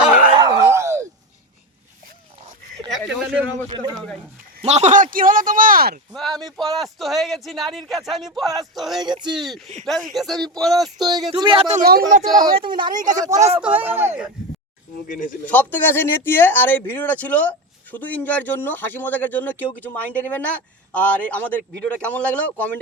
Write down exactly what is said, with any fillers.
মামা কি হলো তোমার? আমি পরাস্ত হয়ে গেছি, নারীর কাছে আমি পরাস্ত হয়ে গেছি, নারীর কাছে আমি পরাস্ত হয়ে গেছি। তুমি এত লম্বা চড়া হয়ে তুমি নারীর কাছে পরাস্ত হয়ে গেলে। সব থেকে আছে নেতিয়ে। আর এই ভিডিওটা ছিল শুধু এনজয়ের জন্য, হাসি মজাকের জন্য, কেউ কিছু মাইন্ডে নেবেন না। আর আমাদের ভিডিওটা কেমন লাগলো কমেন্ট